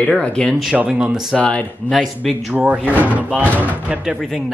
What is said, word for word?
Again, shelving on the side. Nice big drawer here on the bottom. Kept everything nice.